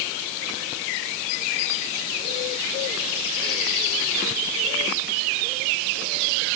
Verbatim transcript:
(no speech)